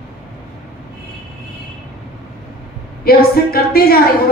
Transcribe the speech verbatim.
व्यवस्थित करते जा रहे हैं।